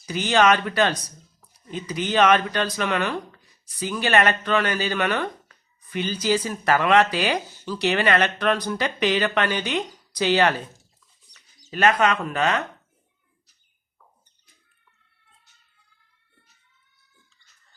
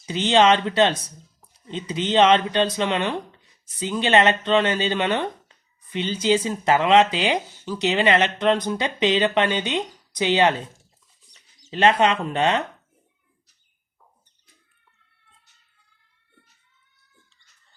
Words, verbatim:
Three orbitals ఈ three ఆర్బిటల్స్లో మనం single electron అనేది మనం ఫిల్ చేసిన తర్వాతే ఇంకేమైనా ఎలక్ట్రాన్స్ ఉంటే పేరప్ అనేది చేయాలి. ఇలా కాకుండా